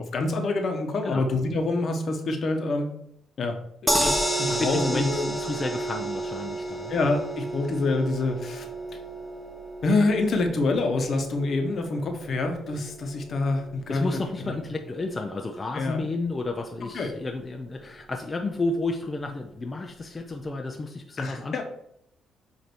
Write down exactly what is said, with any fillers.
auf ganz andere Gedanken kommen, aber Ja. du wiederum hast festgestellt, ähm, ja, I ich ich bin im brauche Moment zu sehr gefangen wahrscheinlich dann. Ja, ich brauche diese diese, äh, intellektuelle Auslastung eben, ne, vom Kopf her, dass dass ich da Es muss noch nicht mal intellektuell sein, also Ja. Rasenmähen oder was weiß Okay. ich, irgend irgend also irgendwo, wo ich drüber nachdenke: „Wie mache ich das jetzt?“ und so weiter, das muss nicht besonders an Ja.